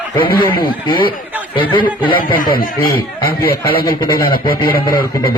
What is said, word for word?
வெளியலி ஏ எதிர் இளம்பந்தல் ஏ ஆகிய களங்களுக்கிடையிலான போட்டி இடம்பெற இருக்கின்றது.